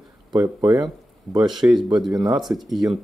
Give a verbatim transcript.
пэ пэ, бэ шесть, бэ двенадцать и эн